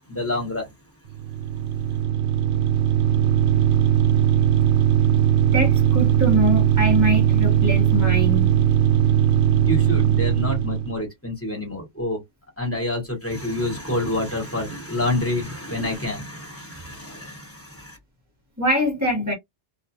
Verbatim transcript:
the long run. That's good to know. I might replace mine. You should. They're not much more expensive anymore. Oh, and I also try to use cold water for laundry when I can. Why is that better?